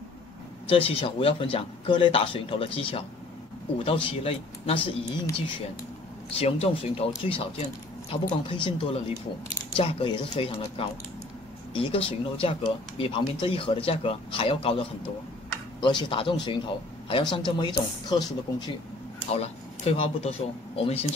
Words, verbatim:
这期小胡要分享各类打水银头的技巧，五到七类那是一应俱全。使用这种水银头最少见，它不光配件多了离谱，价格也是非常的高。一个水银头价格比旁边这一盒的价格还要高的很多，而且打这种水银头还要上这么一种特殊的工具。好了，废话不多说，我们先。